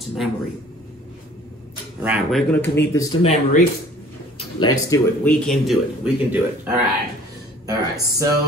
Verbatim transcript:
to memory. All right, we're going to commit this to memory. Let's do it. We can do it. We can do it. All right. All right. So